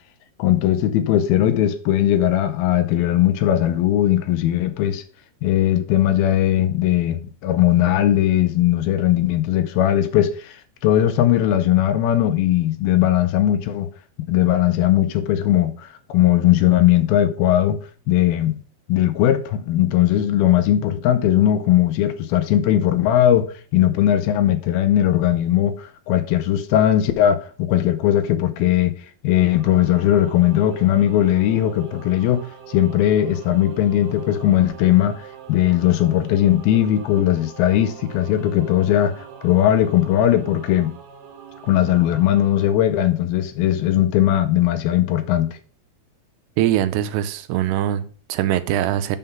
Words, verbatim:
con todo este tipo de esteroides pueden llegar a, a deteriorar mucho la salud, inclusive pues eh, el tema ya de, de hormonales, no sé, rendimientos sexuales, pues todo eso está muy relacionado, hermano, y desbalanza mucho, desbalancea mucho pues como, como el funcionamiento adecuado de, del cuerpo. Entonces lo más importante es uno como cierto, estar siempre informado y no ponerse a meter en el organismo cualquier sustancia o cualquier cosa que porque eh, el profesor se lo recomendó, que un amigo le dijo, que porque leyó, siempre estar muy pendiente pues como el tema de los soportes científicos, las estadísticas, ¿cierto? Que todo sea probable, comprobable, porque con la salud, hermano, no se juega, entonces es, es un tema demasiado importante. Y antes pues uno se mete a hacer